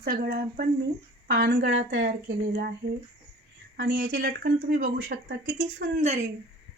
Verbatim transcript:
सगळा पण मी पानगळा तयार केलेला आहे आणि याचे लटकन तुम्ही बघू शकता किती सुंदर आहे.